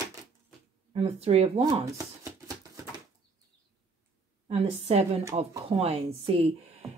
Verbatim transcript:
and the Three of Wands, and the Seven of Coins. See,